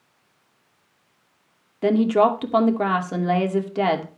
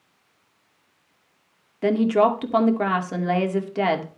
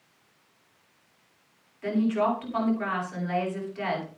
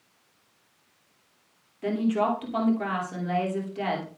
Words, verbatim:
Then he dropped upon the grass and lay as if dead.